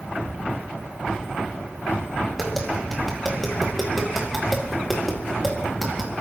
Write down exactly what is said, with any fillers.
(no speech)